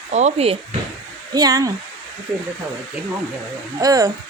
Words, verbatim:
โอ้พี่นี่ยังเป็นจะเท่าไหร่เจ็ดโมงเดียวเออ